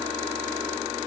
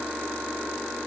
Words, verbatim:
(no speech)